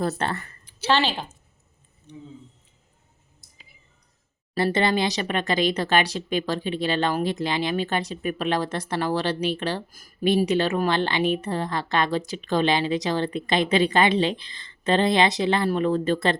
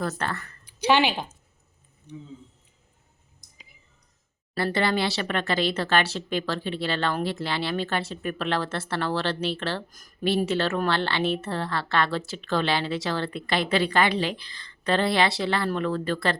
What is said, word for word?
होता. छान आहे का. नंतर आम्ही अशा प्रकारे इथं कार्डशीट पेपर खिडकीला लावून घेतले आणि आम्ही कार्डशीट पेपर लावत असताना वरदने इकडं भिंतीला रुमाल आणि इथं हा कागद चिटकवला आणि त्याच्यावरती काहीतरी काढले. तर हे असे लहान मुलं उद्योग करतात.